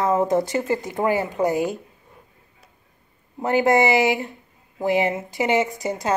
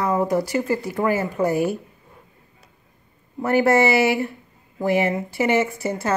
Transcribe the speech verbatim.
Now the two hundred fifty gram play. Money bag, win ten X ten times.